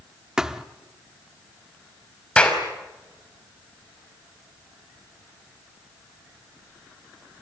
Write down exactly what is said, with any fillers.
(no speech)